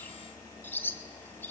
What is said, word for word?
(no speech)